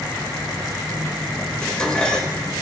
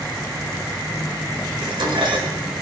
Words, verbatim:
(no speech)